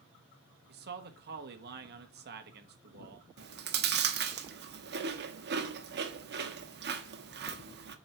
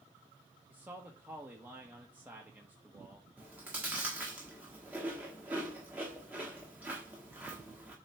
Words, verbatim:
He saw the collie lying on its side against the wall.